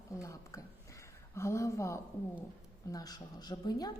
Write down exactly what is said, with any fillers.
лапки. Голова у нашого жабеня